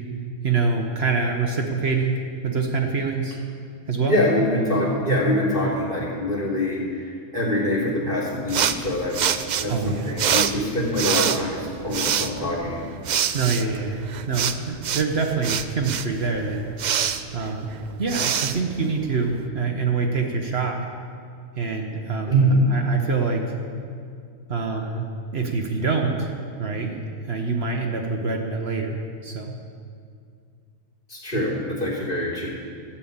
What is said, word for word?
you know, kinda reciprocating with those kind of feelings as well? Yeah, we've been talk yeah, we've been talking, like, literally every day for the past week, so that's that's Oh, something. I mean, we spend, like, a lot of time just over the phone talking. no, yeah, yeah, yeah. No, there's definitely chemistry there then. Um, yeah, I think you need to, uh, in a way, take your shot, and, um, Mhm. I I feel like, um, if if you don't, right, uh, you might end up regretting it later, so It's true. That's actually very true.